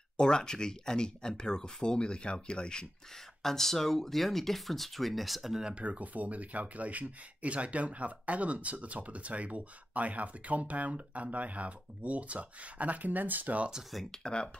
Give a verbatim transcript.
or actually any empirical formula calculation. And so the only difference between this and an empirical formula calculation is I don't have elements at the top of the table, I have the compound and I have water. And I can then start to think about